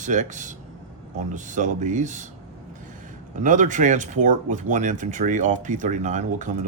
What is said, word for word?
six on the Celebes. Another transport with one infantry off P thirty-nine will come into